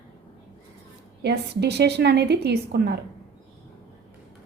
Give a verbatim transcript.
Yes decision అనేది తీసుకున్నారు.